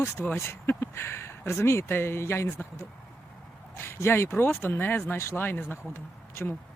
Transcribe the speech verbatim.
чувствувати. Розумієте, я її не знаходила. Я її просто не знайшла і не знаходила. Чому?